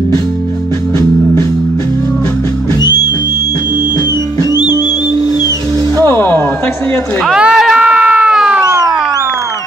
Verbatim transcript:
Åh, tack så jättemycket.